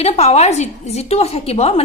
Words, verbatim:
এটা পাৱাৰ যিটো থাকিব